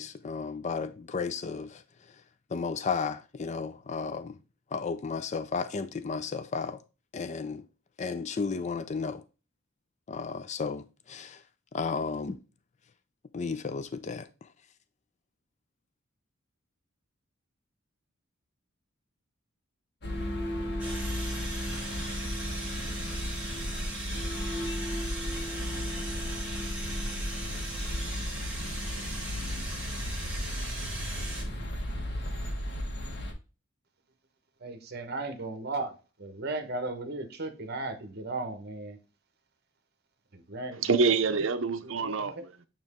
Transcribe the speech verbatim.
um, by the grace of the Most High. You know, um, I opened myself, I emptied myself out, and and truly wanted to know. Uh, so I'll um, leave fellas with that. Hey, saying I ain't gonna lie. The rat got over there tripping. I had to get on, man. The grand. Yeah, yeah, the elder was going off, man.